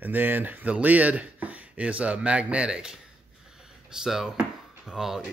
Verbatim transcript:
And then the lid is uh, magnetic. So uh,